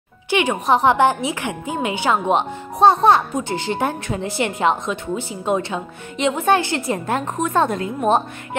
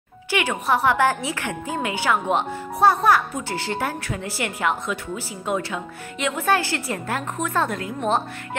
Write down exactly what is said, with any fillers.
这种画画班你肯定没上过，画画不只是单纯的线条和图形构成，也不再是简单枯燥的临摹。